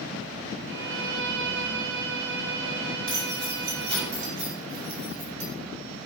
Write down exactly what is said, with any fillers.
(no speech)